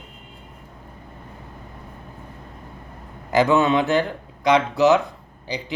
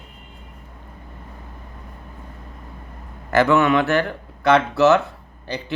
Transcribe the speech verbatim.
এবং আমাদের কাঠঘর একটি